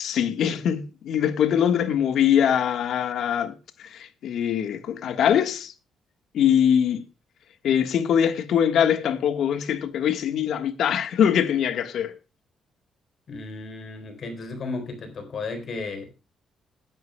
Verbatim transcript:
Sí, y después de Londres me moví a, eh, a Gales y eh, cinco días que estuve en Gales tampoco siento que no hice ni la mitad de lo que tenía que hacer. Mm, que entonces como que te tocó de que